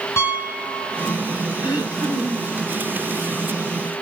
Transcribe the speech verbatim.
(no speech)